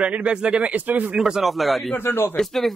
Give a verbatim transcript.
branded bags लगे हुए, इस पे भी फिफ्टीन परसेंट ऑफ लगा दी, इस पे भी